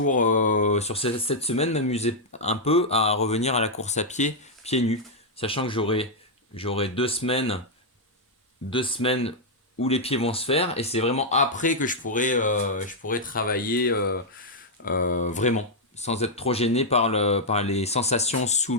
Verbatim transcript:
pour, euh, sur cette, cette semaine, m'amuser un peu à revenir à la course à pied, pieds nus, sachant que j'aurai j'aurai deux semaines, deux semaines où les pieds vont se faire, et c'est vraiment après que je pourrai, euh, je pourrai travailler euh, euh, vraiment, sans être trop gêné par, le, par les sensations sous